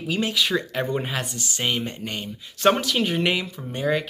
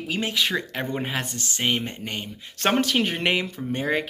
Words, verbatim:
We make sure everyone has the same name. So I'm gonna change your name from Merrick